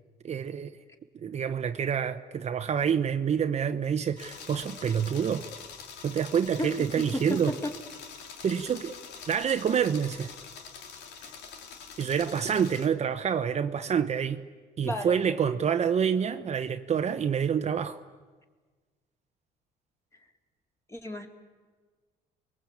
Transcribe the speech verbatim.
eh, digamos, la que era que trabajaba ahí, me mira, me, me dice, ¿vos sos pelotudo? ¿No te das cuenta que él te está eligiendo? Pero yo, dale de comer, me decía. Y yo era pasante, no trabajaba, era un pasante ahí. Y vale. Fue, le contó a la dueña, a la directora, y me dieron trabajo. Y más.